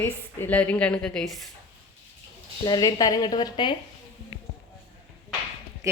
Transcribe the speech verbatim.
Guys എല്ലാവരും കാണുക guys, എല്ലാവരുടെയും തരം ഇങ്ങോട്ട് വരട്ടെ.